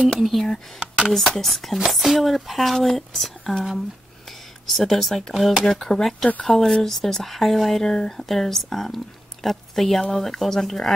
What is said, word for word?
In here is this concealer palette. Um, so there's like all of your corrector colors. There's a highlighter. There's um, that's the yellow that goes under your eye.